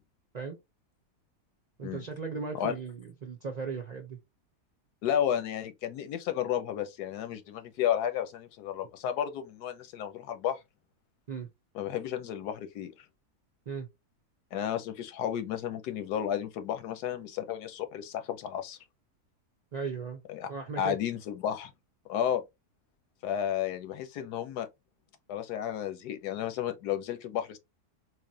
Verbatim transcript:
فاهم؟ انت مم. شكلك دماغك في هو ال... في السفريه والحاجات دي. لا هو انا يعني كان ن- نفسي اجربها، بس يعني انا مش دماغي فيها ولا حاجه، بس انا نفسي اجربها. بس انا برضو من نوع الناس اللي لما تروح على البحر امم. ما بحبش انزل البحر كتير. امم. يعني انا مثلا في صحابي مثلا ممكن يفضلوا قاعدين في البحر مثلا من الساعه تمانية الصبح للساعه خمسة العصر، ايوه. اه احنا كده. قاعدين في البحر. اه. فيعني بحس ان هم خلاص، يعني انا زهقت. يعني انا مثلا لو نزلت البحر